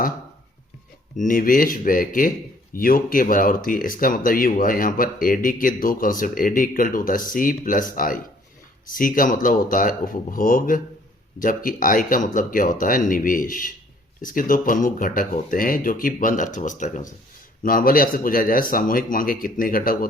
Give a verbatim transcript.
निवेश व्यय के योग के बराबर थी। इसका मतलब ये हुआ यहाँ पर एडी के दो कॉन्सेप्ट, एडी इक्वल टू होता है सी प्लस आई। सी का मतलब होता है उपभोग, जबकि आई का मतलब क्या होता है निवेश। इसके दो प्रमुख घटक होते हैं जो कि बंद अर्थव्यवस्था के अनुसार। नॉर्मली आपसे पूछा जाए सामूहिक मांग के कितने घटक होते हैं